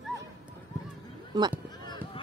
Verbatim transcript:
Mày